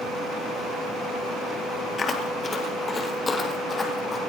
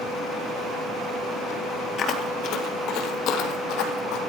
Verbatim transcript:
(no speech)